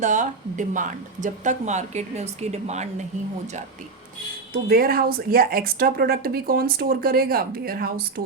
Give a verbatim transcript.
The demand, जब तक market में उसकी डिमांड नहीं हो जाती। तो वेयर हाउस या एक्स्ट्रा प्रोडक्ट भी कौन स्टोर करेगा? Ware house store